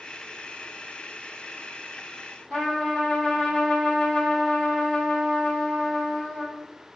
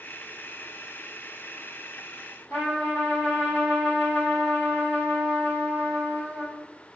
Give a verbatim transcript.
(no speech)